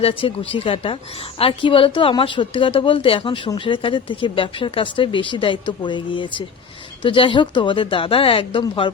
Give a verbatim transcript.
যাচ্ছে গুছি কাটা। আর কি বলতো, আমার সত্যি কথা বলতে এখন সংসারের কাজের থেকে ব্যবসার কাজটাই বেশি দায়িত্ব পড়ে গিয়েছে। তো যাই হোক, তোমাদের দাদা একদম ভর